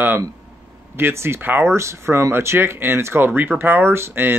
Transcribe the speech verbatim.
um, gets these powers from a chick, and it's called Reaper powers, and